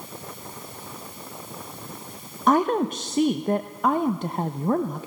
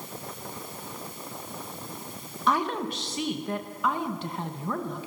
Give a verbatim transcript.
I don't see that I am to have your luggage.